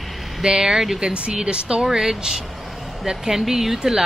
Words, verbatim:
There you can see the storage that can be utilized.